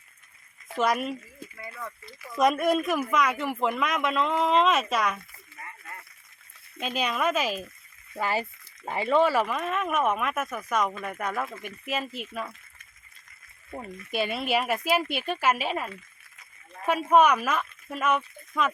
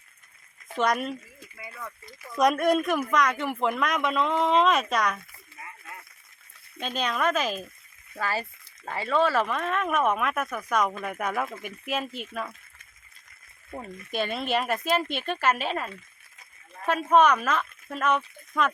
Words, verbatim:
สวนสวนอื่นขึ้นฟ้าขึ้นฝนมาบ่น้อจ้ะแม่แดงเราได้หลายหลายโลแล้วมั้งเราออกมาแต่เสาๆพุ่นล่ะจ้ะเราก็เป็นเซียนพริกเนาะปุ่นเสียเลี้ยงๆกับเซียนพริกคือกันเด้นั่นเพิ่นพร้อมเนาะเพิ่นเอาฮอด